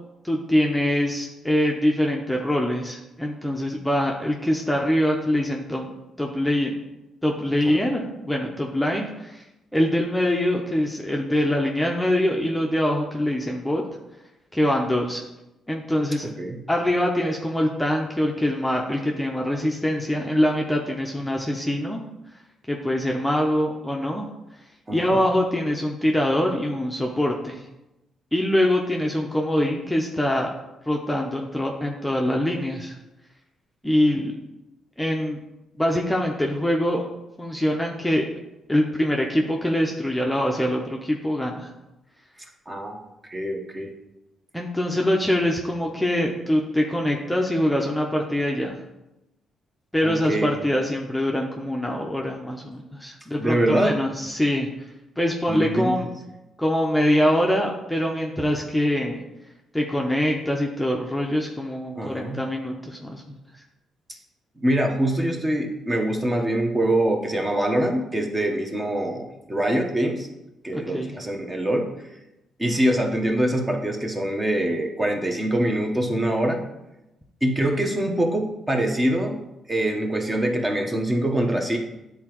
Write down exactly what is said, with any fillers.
tú tienes eh, diferentes roles. Entonces va el que está arriba, que le dicen top, top layer, top layer, bueno, top line, el del medio, que es el de la línea del medio, y los de abajo que le dicen bot, que van dos. Entonces, Ok. arriba tienes como el tanque o el que es más, el que tiene más resistencia. En la mitad tienes un asesino, que puede ser mago o no. Y Ajá. abajo tienes un tirador y un soporte. Y luego tienes un comodín que está rotando en, tro- en todas las líneas. Y en, básicamente el juego funciona en que el primer equipo que le destruya la base al otro equipo gana. Ah, ok, ok. Entonces lo chévere es como que tú te conectas y juegas una partida y ya. Pero Ok. esas partidas siempre duran como una hora más o menos. De ¿De pronto verdad? menos, sí. Pues No ponle inventes. como, como media hora, pero mientras que te conectas y todo el rollo es como Ajá. cuarenta minutos más o menos. Mira, justo yo estoy, me gusta más bien un juego que se llama Valorant, que es de mismo Riot Games, que Ok. los que hacen el LoL. Y sí, o sea, te entiendo de esas partidas que son de cuarenta y cinco minutos, una hora. Y creo que es un poco parecido en cuestión de que también son cinco contra sí.